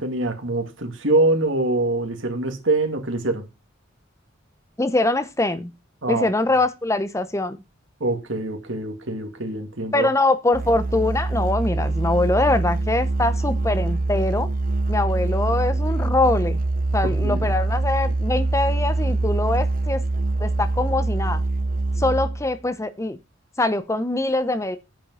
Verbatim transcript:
tenía como obstrucción o le hicieron un stent o qué le hicieron. Le hicieron stent, le Ah, hicieron revascularización. ok, ok, ok, ok, Pero entiendo. no, por fortuna, no, mira, si mi abuelo de verdad que está súper entero, mi abuelo es un roble. O sea, Ok, lo operaron hace veinte días y tú lo ves y es- está como si nada. Solo que pues eh, y salió con miles de medicamentos